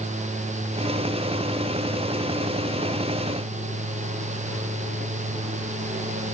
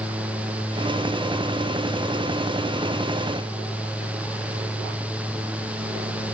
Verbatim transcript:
(no speech)